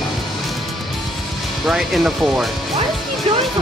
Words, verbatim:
Right in the four. Why is he going so